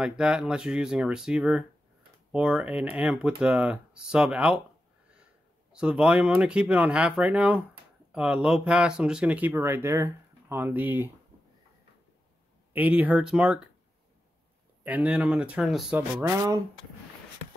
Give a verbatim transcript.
like that unless you're using a receiver or an amp with the sub out. So the volume, I'm going to keep it on half right now. Uh, low pass, I'm just going to keep it right there on the eighty hertz mark. And then I'm going to turn the sub around.